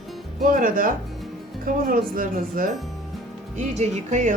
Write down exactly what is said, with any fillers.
Bu arada kavanozlarınızı iyice yıkayın.